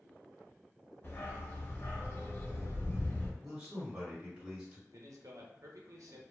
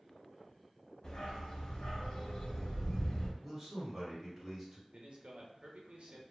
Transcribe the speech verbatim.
Will somebody be pleased to Then it's gonna perfectly set